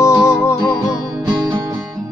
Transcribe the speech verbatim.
(no speech)